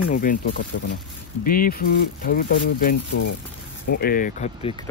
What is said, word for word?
のお弁当買ったかな。ビーフタルタル弁当を、えー、買ってきた